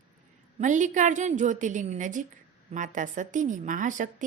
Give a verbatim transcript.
મલ્લિકાર્જુન જ્યોતિર્લિંગ નજીક માતા સતીની મહાશક્તિ